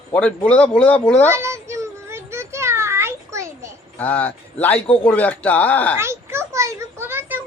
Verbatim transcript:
পরে বলে দাও বলে দাও বলে দাও হ্যাঁ লাইকও করবে একটা